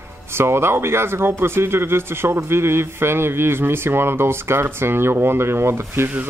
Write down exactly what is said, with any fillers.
So that will be, guys, the whole procedure. Just a short video if any of you is missing one of those cards and you're wondering what the fifth is